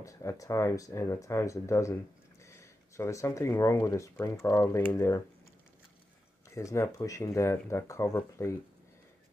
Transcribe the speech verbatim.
at times, and at times it doesn't. So there's something wrong with the spring probably in there. It's not pushing that, that cover plate